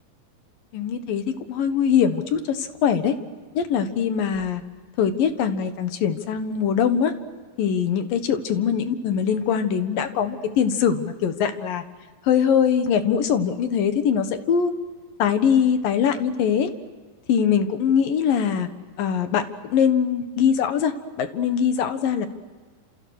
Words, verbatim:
Nếu như thế thì cũng hơi nguy hiểm một chút cho sức khỏe đấy. Nhất là khi mà thời tiết càng ngày càng chuyển sang mùa đông á, thì những cái triệu chứng mà những người mà liên quan đến đã có một cái tiền sử mà, kiểu dạng là, hơi hơi nghẹt mũi, sổ mũi như thế, thế thì nó sẽ cứ tái đi tái lại như thế. Thì mình cũng nghĩ là, ờ, bạn cũng nên ghi rõ ra, bạn cũng nên ghi rõ ra là